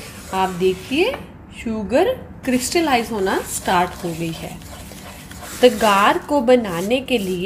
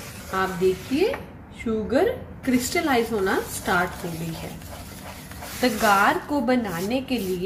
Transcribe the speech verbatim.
आप देखिए sugar crystallise होना स्टार्ट हो गई है। द गार को बनाने के लिए